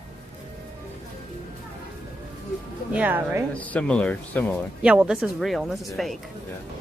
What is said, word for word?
Yeah, right? Uh, similar, similar. Yeah, well, this is real and this is yeah, fake. Yeah.